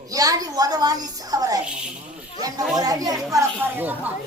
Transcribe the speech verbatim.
ஏடி உத வாங்கி சாவற என்ன ஒரு அடி அடி பரப்பாரு